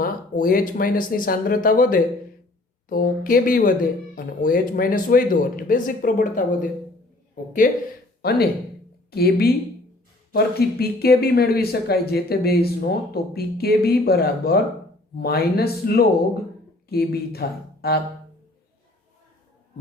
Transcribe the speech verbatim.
OH માઇનસની સાંદ્રતા વધે તો કેબી વધે અને ઓએચ માઇનસ વધ્યો એટલે બેઝિક પ્રબળતા વધે. ઓકે, અને કેબી પરથી પીકેબી મેળવી શકાય જે તે બેઝનો, તો પીકેબી બરાબર માઇનસ લોગ કેબી થાય. આ